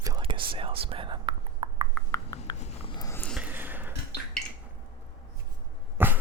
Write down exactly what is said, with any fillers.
feel like a salesman.